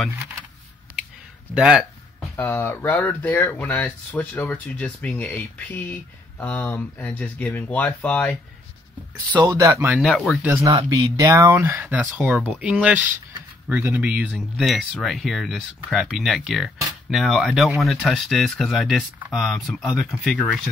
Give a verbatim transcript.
That uh, router there, when I switch it over to just being A P um, and just giving Wi-Fi, so that my network does not be down, that's horrible English, we're going to be using this right here, this crappy Netgear. Now I don't want to touch this because I did um, some other configurations